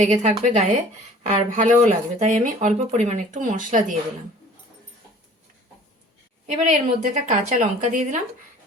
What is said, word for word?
লেগে থাকবে গায়ে আর ভালোও লাগবে, তাই আমি অল্প পরিমাণে একটু মশলা দিয়ে দিলাম। এবারে এর মধ্যে একটা কাঁচা লঙ্কা দিয়ে দিলাম,